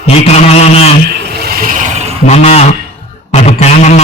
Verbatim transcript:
ఈ క్రమంలోనే మొన్న అటు కేంద్రంలో